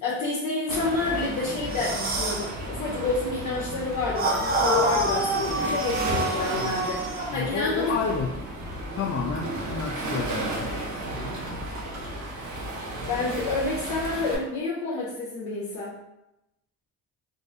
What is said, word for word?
Ateistler insanlar bile de şey der, ufacık olsun inançları vardı. Hani inandım. Ayrı. Tamamen inançları. Bence ölmek istemez de ölümge yok olmak istesin bir insan.